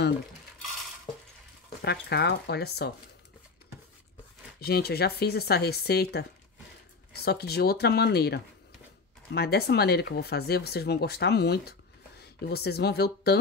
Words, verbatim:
Pra cá, olha só. Gente, eu já fiz essa receita, só que de outra maneira. Mas dessa maneira que eu vou fazer, vocês vão gostar muito. E vocês vão ver o tanto